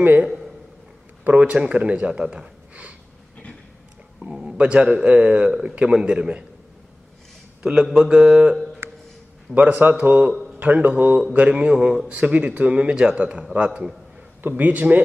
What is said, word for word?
में प्रवचन करने जाता था बाजार के मंदिर में। तो लगभग बरसात हो, ठंड हो, गर्मी हो, सभी ऋतुओं में मैं जाता था रात में। तो बीच में